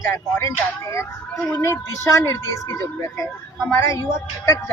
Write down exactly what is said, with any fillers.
चाहे फॉरेन जाते हैं, तो उन्हें दिशा निर्देश की जरूरत है। हमारा युवा भटक